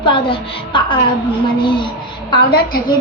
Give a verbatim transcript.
powder মানে powder থাকে